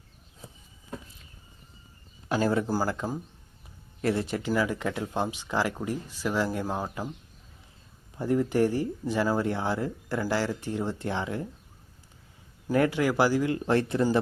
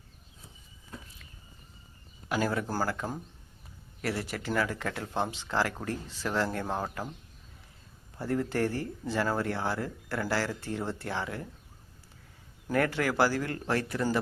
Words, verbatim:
அனைவருக்கும் வணக்கம். இது செட்டிநாடு கேட்டில் ஃபார்ம்ஸ், காரைக்குடி, சிவகங்கை மாவட்டம். பதிவு தேதி ஜனவரி ஆறு ரெண்டாயிரத்தி இருபத்தி ஆறு. நேற்றைய பதிவில் வைத்திருந்த